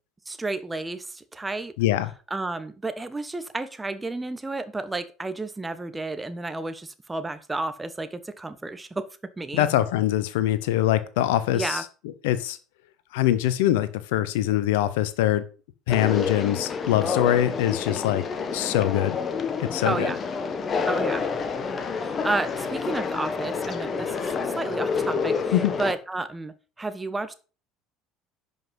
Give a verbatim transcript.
straight-laced type, Yeah. um, but it was just I tried getting into it, but, like, I just never did, and then I always just fall back to The Office, like, it's a comfort show for That's me. how Friends is for me too, like, The Yeah. Office, it's I mean, just even, like, the first season of The Office, their Pam and Jim's love story is just, like, so good. It's so Oh, good. yeah. Oh, yeah. Uh, speaking of The Office, I know this is slightly off topic, but, um, have you watched